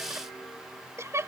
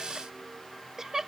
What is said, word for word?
(no speech)